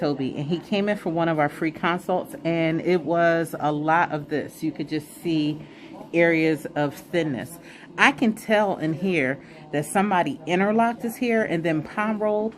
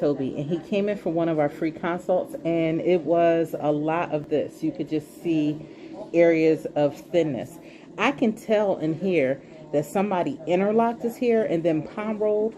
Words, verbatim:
Toby, and he came in for one of our free consults, and it was a lot of this. You could just see areas of thinness. I can tell in here that somebody interlocked his hair and then palm rolled